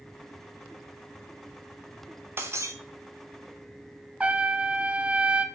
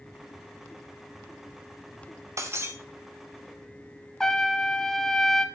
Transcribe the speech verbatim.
(no speech)